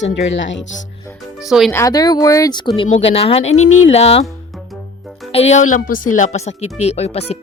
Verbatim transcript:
in their lives. So in other words, kung di mo ganahan ani nila, ayaw lang po sila pasakiti or pasip